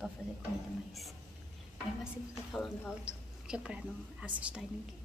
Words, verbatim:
Vou fazer comida, mas mesmo assim vou ficar falando alto, que é pra não assustar ninguém.